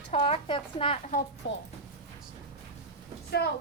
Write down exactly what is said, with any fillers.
talk, that's not helpful. So